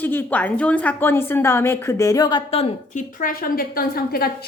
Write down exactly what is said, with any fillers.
식이 있고 안 좋은 사건이 있은 다음에 그 내려갔던 디프레션 됐던 상태가